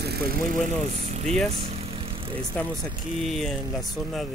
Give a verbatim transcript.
Pues muy buenos días, estamos aquí en la zona de